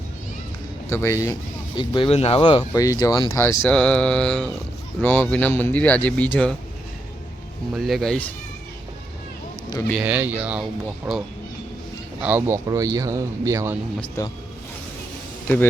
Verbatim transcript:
તો ભાઈ એક ભાઈબંધ આવે પછી જવાનું થશે રોમાપીરના મંદિરે. આજે બીજ મળે ગાઈશ. તો બે હે આવો બોકડો આવો બોકડો અહીંયા હા બેહવાનું મસ્ત. તો